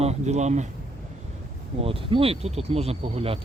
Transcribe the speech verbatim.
ділами. От. Ну і тут от можна погуляти.